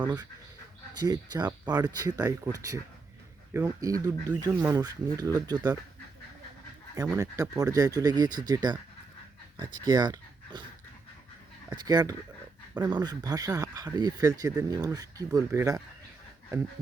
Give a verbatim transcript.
মানুষ যে যা পারছে তাই করছে এবং এই দুইজন মানুষ নির্লজ্জতার এমন একটা পর্যায়ে চলে গিয়েছে যেটা আজকে আর আজকে আর মানে মানুষ ভাষা হারিয়ে ফেলছে। এদের নিয়ে মানুষ কী বলবে? এরা